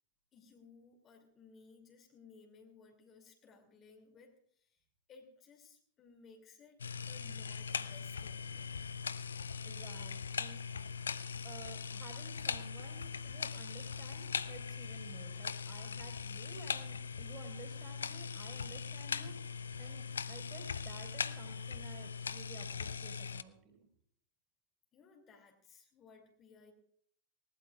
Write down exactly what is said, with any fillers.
you or me just naming what you're struggling with, it just makes it a lot less scary. Right. And uh, having someone who understands helps even more. Like I have you and you understand me, I understand you, and I guess that is something I really appreciate about you. You know, that's what we are